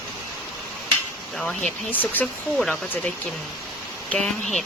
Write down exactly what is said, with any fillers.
เราเห็ดให้สุกสักครู่เราก็จะได้กินแกงเห็ด